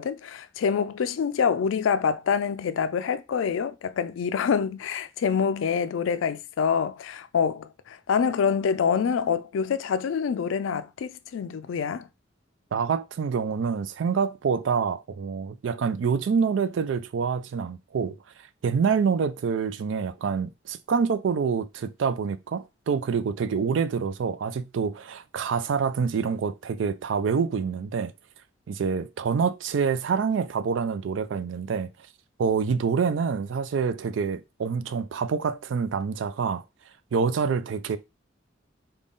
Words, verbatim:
제목도 심지어 우리가 맞다는 대답을 할 거예요. 약간 이런 제목의 노래가 있어. 어, 나는 그런데 너는 어, 요새 자주 듣는 노래나 아티스트는 누구야? 나 같은 경우는 생각보다 어, 약간 요즘 노래들을 좋아하진 않고 옛날 노래들 중에 약간 습관적으로 듣다 보니까 또 그리고 되게 오래 들어서 아직도 가사라든지 이런 거 되게 다 외우고 있는데 이제 더너츠의 사랑의 바보라는 노래가 있는데 어, 이 노래는 사실 되게 엄청 바보 같은 남자가 여자를 되게